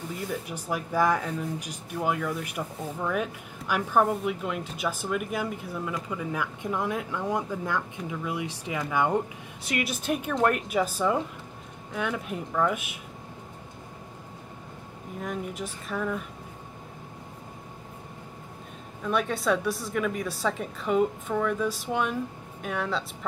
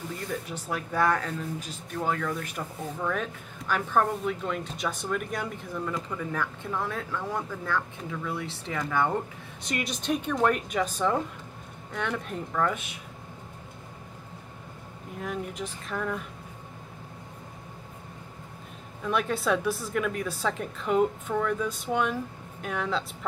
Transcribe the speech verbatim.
leave it just like that and then just do all your other stuff over it. I'm probably going to gesso it again because I'm going to put a napkin on it, and I want the napkin to really stand out. So you just take your white gesso and a paintbrush, and you just kind of, and like I said, this is going to be the second coat for this one, and that's probably